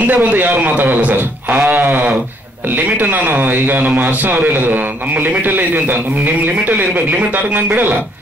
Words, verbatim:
ಹಿಂದೆ ಬಂದು ಯಾರು ಮಾತಾಡಲ್ಲ ಸರ್. ಆ ಲಿಮಿಟ್ ನಾನು ಈಗ ನಮ್ಮ ಹರ್ಷ ಅವ್ರು ಹೇಳೋದು, ನಮ್ಮ ಲಿಮಿಟಲ್ಲೇ ಇದೀವಿ ಅಂತ. ನಮ್ಮ ನಿಮ್ಮ ಲಿಮಿಟಲ್ಲಿ ಇರ್ಬೇಕು, ಲಿಮಿಟ್ ದಾಟಕ್ಕೆ ನಾನು ಬಿಡಲ್ಲ.